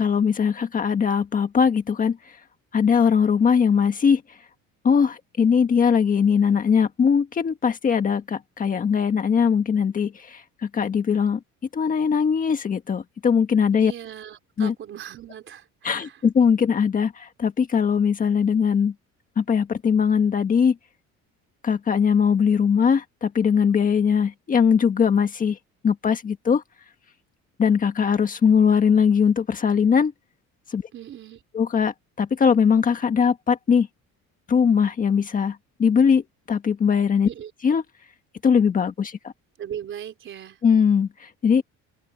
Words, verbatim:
kalau misalnya Kakak ada apa-apa gitu kan, ada orang rumah yang masih, "Oh ini dia lagi iniin anaknya." Mungkin pasti ada Kak, kayak nggak enaknya mungkin nanti Kakak dibilang, "Itu anaknya nangis," gitu. Itu mungkin ada ya. Iya, aku takut banget. Itu mungkin ada, tapi kalau misalnya dengan, apa ya, pertimbangan tadi, Kakaknya mau beli rumah, tapi dengan biayanya yang juga masih ngepas gitu, dan Kakak harus ngeluarin lagi untuk persalinan, sebaiknya Mhm. dulu Kak. Tapi kalau memang Kakak dapat nih, rumah yang bisa dibeli, tapi pembayarannya Mhm. cicil, itu lebih bagus sih Kak. Lebih baik ya? Mmm, jadi